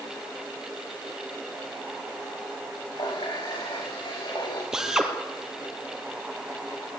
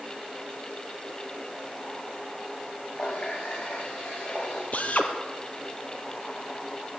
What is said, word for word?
(no speech)